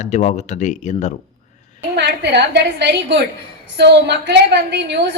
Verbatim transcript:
ಸಾಧ್ಯವಾಗುತ್ತದೆ ಎಂದರು. ಮಾಡ್ತೀರಾ, that is very good. So ಮಕ್ಕಳೇ ಬಂದು ನ್ಯೂಸ್